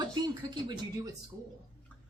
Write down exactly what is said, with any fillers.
What themed cookie would you do at school?